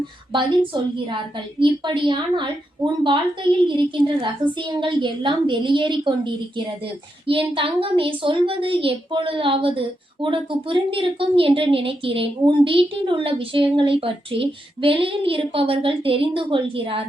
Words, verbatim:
பதில் சொல்கிறார்கள். இப்படியானால் உன் வாழ்க்கையில் இருக்கின்ற ரகசியங்கள் எல்லாம் வெளியேறி கொண்டிருக்கிறது. என் தங்கமே, சொல்வது எப்பொழுதாவது உனக்கு புரிந்திருக்கும் என்று நினைக்கிறேன். உன் வீட்டில் உள்ள விஷயங்களை பற்றி வெளியில் இருப்பவர்கள் தெரிந்து கொள்கிறார்கள்.